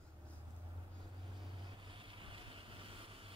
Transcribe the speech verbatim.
(no speech)